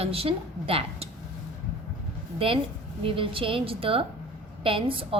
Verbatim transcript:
conjunction that. Then we will change the tense of